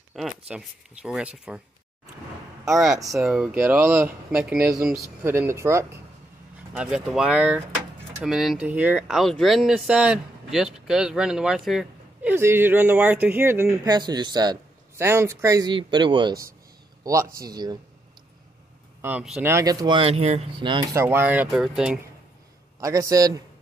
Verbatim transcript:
Alright, so that's where we're at so far. Alright, so get all the mechanisms put in the truck. I've got the wire coming into here. I was dreading this side just because running the wire through here. It was easier to run the wire through here than the passenger side. Sounds crazy, but it was. Lots easier. Um, so now I got the wire in here. So now I can start wiring up everything. Like I said,